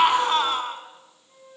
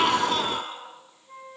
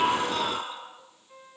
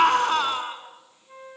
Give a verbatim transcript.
(no speech)